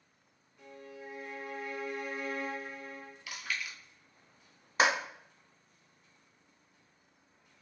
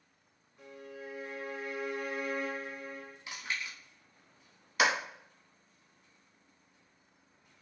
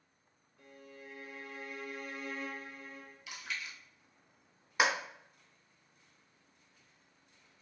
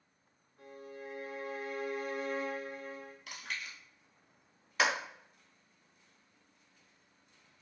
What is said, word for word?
(no speech)